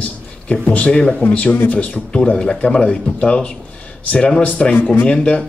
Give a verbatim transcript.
que posee la Comisión de Infraestructura de la Cámara de Diputados, será nuestra encomienda